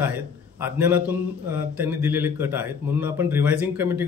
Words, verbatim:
आहेत, अज्ञानातून त्यांनी दिलेले कट आहेत, म्हणून आपण रिवायझिंग कमिटी